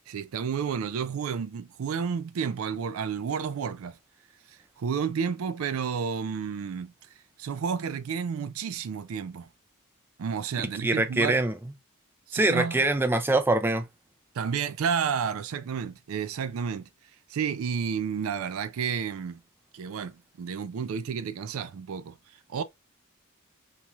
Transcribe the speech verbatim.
Sí, está muy bueno. Yo jugué un, jugué un tiempo al, Wor- al World of Warcraft. Jugué un tiempo, pero mm, son juegos que requieren muchísimo tiempo. Mm, O sea, tenés Y, y que jugar. requieren, sí, sí, no. requieren demasiado farmeo. También, claro, exactamente, exactamente. Sí, y mm, la verdad que, que bueno, de un punto viste que te cansás un poco. O